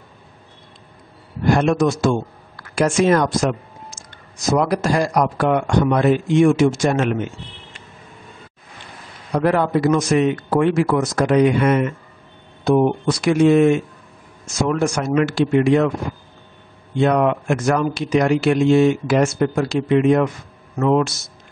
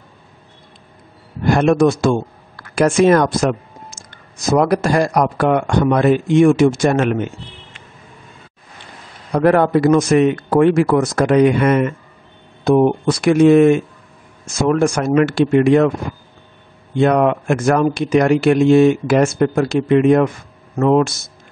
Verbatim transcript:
Hello दोस्तों, कैसे हैं आप सब। स्वागत है आपका हमारे यूट्यूब चैनल में। अगर आप इग्नो से कोई भी कोर्स कर रहे हैं तो उसके लिए सोल्ड असाइनमेंट की पीडीएफ या एग्ज़ाम की तैयारी के लिए गैस पेपर की पीडीएफ, नोट्स